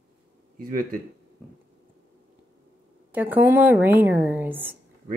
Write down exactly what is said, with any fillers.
He's with the Tacoma Rainers.